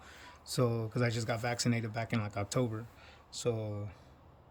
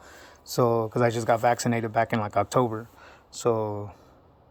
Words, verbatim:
So, because I just got vaccinated back in like October. So